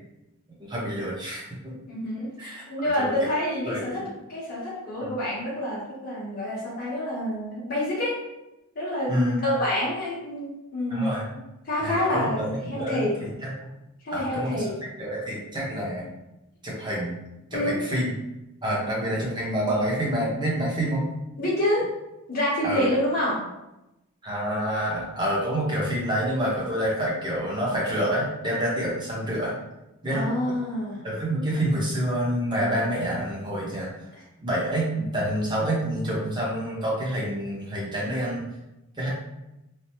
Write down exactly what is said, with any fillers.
Cũng hơi bị lười. Ừm hứm. Nhưng Nói mà chung là, tôi kiểu, thấy những cái hơi sở thích cái sở thích của của ừm, bạn rất là rất là, gọi là, sao ta, rất là basic ấy, rất là ừm, cơ bản ấy, ừm, đúng ừm, rồi. khá À, khá đối là với tớ healthy, thì chắc khá là à, có một healthy. sở thích nữa thì chắc là chụp hình, chụp hình Phim, phim. À, đặc biệt là chụp hình mà bằng máy phim, bạn biết máy phim không? biết chứ, ra phim Việt Ừ. luôn, đúng hông? À, ờ có một kiểu phim đấy nhưng mà của tôi lại phải kiểu nó phải rửa ấy, đem ra tiệm xong rửa, biết không? À, Tớ thích mấy cái phim hồi xưa mà ba mẹ ngồi chà- bảy ích tận sáu ích chụp xong có cái hình hình trắng đen, cái